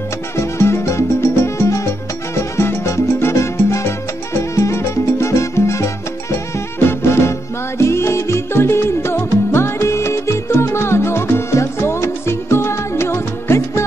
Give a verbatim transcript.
Maridito lindo, maridito amado, ya son cinco años que está